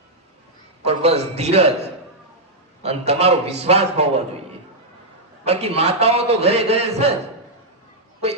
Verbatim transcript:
પણ બસ ધીરજ અને તમારો વિશ્વાસ હોવો જોઈએ. બાકી માતાઓ તો ઘરે ઘરે છે જ, કોઈ